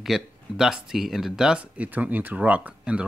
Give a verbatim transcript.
get dusty, and the dust it turns into rock, and the